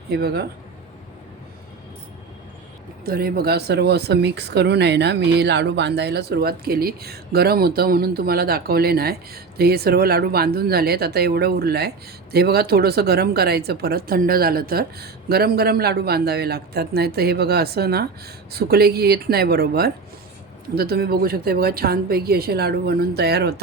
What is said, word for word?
हे बघा. तर हे बघा सर्व असं मिक्स करून आहे ना मी हे लाडू बांधायला सुरुवात केली. गरम होतं म्हणून तुम्हाला दाखवले नाही. तर हे सर्व लाडू बांधून झाले आहेत. आता एवढं उरलं आहे. तर हे बघा थोडंसं गरम करायचं, परत थंड झालं तर गरम गरम लाडू बांधावे लागतात, नाही तर हे बघा असं ना सुकले की येत नाही बरोबर. तर तुम्ही बघू शकता बघा छानपैकी असे लाडू बनवून तयार होतात.